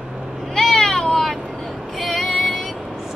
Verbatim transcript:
Now on to the Kings.